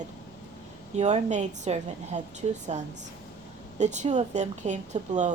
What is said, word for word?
Your maidservant had two sons. The two of them came to blows.